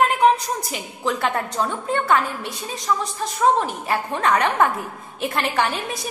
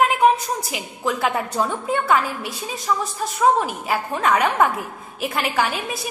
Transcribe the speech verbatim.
কানে কম শুনছেন? কলকাতার জনপ্রিয় কানের মেশিনের সংস্থা শ্রবণী এখন আরামবাগে। এখানে কানের মেশিন